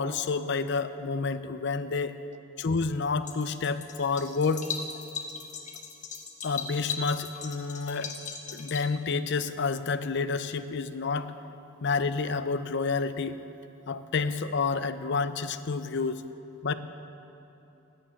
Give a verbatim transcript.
also by the moment when they choose not to step forward. Uh, Bhishma's mm, dam teaches us that leadership is not merely about loyalty, obtains, or advantage to views, but